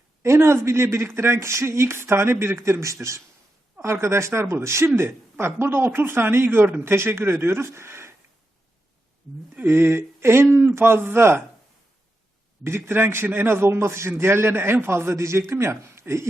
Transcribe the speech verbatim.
En az bilye biriktiren kişi X tane biriktirmiştir. Arkadaşlar burada. Şimdi bak burada otuz taneyi gördüm. Teşekkür ediyoruz. Ee, en fazla biriktiren kişinin en az olması için diğerlerine en fazla diyecektim ya. E,